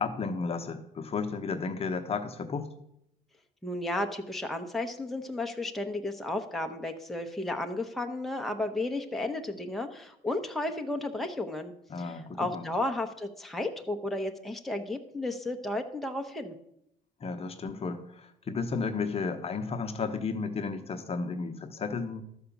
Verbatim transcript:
ablenken lasse, bevor ich dann wieder denke, der Tag ist verpufft? Nun ja, typische Anzeichen sind zum Beispiel ständiges Aufgabenwechsel, viele angefangene, aber wenig beendete Dinge und häufige Unterbrechungen. Ah, guter Auch Punkt. dauerhafte Zeitdruck oder jetzt echte Ergebnisse deuten darauf hin. Ja, das stimmt wohl. Gibt es dann irgendwelche einfachen Strategien, mit denen ich das dann irgendwie verzetteln